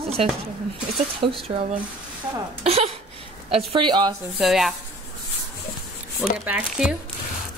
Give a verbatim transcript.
It's a toaster oven. It's a toaster oven. Shut up. That's pretty awesome. So yeah, we'll get back to you.